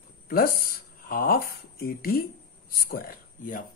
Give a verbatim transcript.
Plus half A T square. ये आप